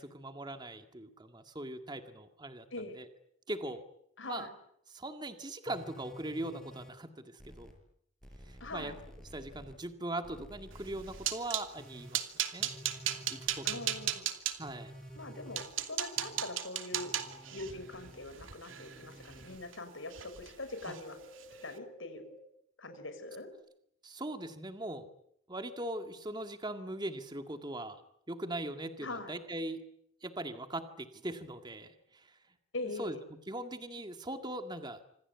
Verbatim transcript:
則守らないというか、まあ、そういうタイプのあれだったんで、えー、結構まあ、はい、そんないちじかんとか遅れるようなことはなかったですけど、まあ、約束した時間のじゅっぷんごとかに来るようなことはありましたね。行くことも、はい、まあでも大人になったらそういう友人関係はなくなっていきますから、みんなちゃんと約束した時間には来たりっていう感じです。そうですね、もう割と人の時間無限にすることは良くないよねっていうのは大体やっぱり分かってきてるので、えそうです。え基本的に相当なんか